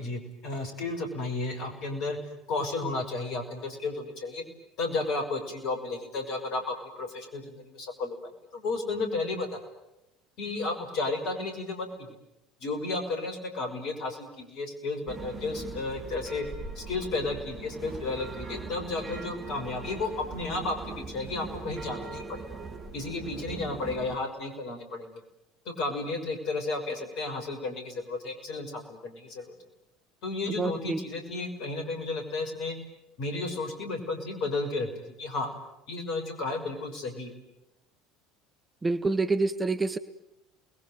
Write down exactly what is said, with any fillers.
जी अ, skills अपनाइए, आपके अंदर कौशल होना चाहिए, आपके अंदर स्किल्स होनी चाहिए, तब जाकर आपको अच्छी जॉब मिलेगी, तब जाकर आप अपनी प्रोफ़ेशनल ज़िंदगी में सफल हो पाएँगे। तो वो उसमें पहले ही बताता था कि आप औपचारिकता के लिए चीज़ें मत कीजिए। जो भी आप कर रहे हैं उसमें काबिलियत हासिल कीजिए, स्किल्स बन अ, स्किल्स अ, एक तरह से स्किल्स पैदा कीजिए, स्किल्स डेवलप कीजिए, तब जाकर जो कामयाबी है वो अपने आप आपके पीछे आएगी, आपको कहीं जाना नहीं पड़ेगा। किसी के पीछे नहीं जाना पड़ेगा या हाथ नहीं फैलाने पड़ेंगे। तो काबिलियत एक तरह से आप कह सकते हैं हासिल करने की ज़रूरत है, एक्सीलेंस हासिल करने की ज़रूरत है। तो ये जो बहुत दो तीन ही चीज़ें थी, कहीं न कहीं मुझे लगता है इसने मेरी जो सोच थी बचपन से ही बदल के रखी थी कि हाँ, ये इन्होंने जो कहा है बिल्कुल सही है। बिल्कुल देखिए जिस तरीके से